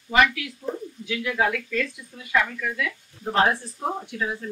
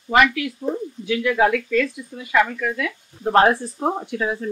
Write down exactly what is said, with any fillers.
One teaspoon ginger garlic paste इसके अंदर शामिल कर दें। दोबारा से इसको अच्छी तरह से